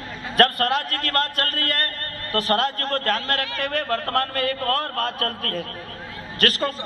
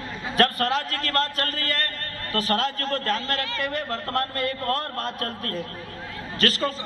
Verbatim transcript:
जब स्वराज्य की बात चल रही है तो स्वराज्य को ध्यान में रखते हुए वर्तमान में एक और बात चलती है जिसको